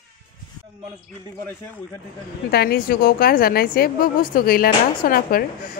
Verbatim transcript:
दानि जुगाव गारजानाय जेबो बुस्थु गैलाना सनाफोर